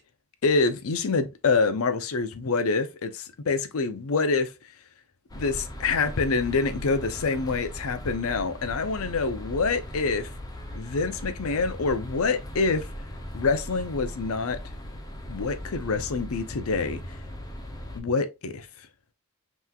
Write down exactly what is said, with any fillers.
If you've seen the uh, Marvel series What If, it's basically what if this happened and didn't go the same way it's happened now. And I want to know, what if Vince McMahon, or what if wrestling was not, what could wrestling be today? What if?